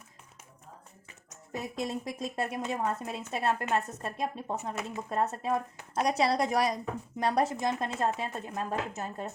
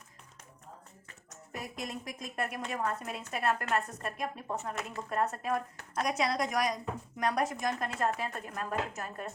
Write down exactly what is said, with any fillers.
फिर लिंक पे क्लिक करके मुझे वहाँ से मेरे इंस्टाग्राम पे मैसेज करके अपनी पर्सनल रीडिंग बुक करा सकते हैं। और अगर चैनल का ज्वाइन मेंबरशिप ज्वाइन करनी चाहते हैं तो मेंबरशिप ज्वाइन कर